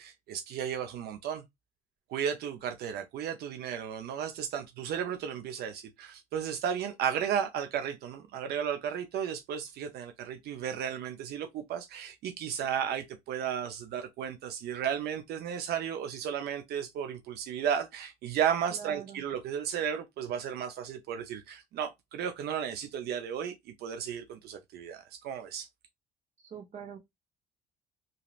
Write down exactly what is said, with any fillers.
es que ya llevas un montón. Cuida tu cartera, cuida tu dinero, no gastes tanto. Tu cerebro te lo empieza a decir. Entonces, está bien, agrega al carrito, ¿no? Agrégalo al carrito y después fíjate en el carrito y ve realmente si lo ocupas y quizá ahí te puedas dar cuenta si realmente es necesario o si solamente es por impulsividad y ya más Claro. tranquilo lo que es el cerebro, pues va a ser más fácil poder decir, no, creo que no lo necesito el día de hoy y poder seguir con tus actividades. ¿Cómo ves? Súper